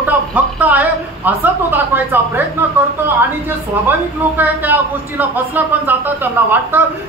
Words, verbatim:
भक्त आहे असं तो दाखवायचा प्रयत्न करतो आणि जे स्वाभाविक लोक आहेत त्या गोष्टीला फसला पण जातात. त्यांना वाटतं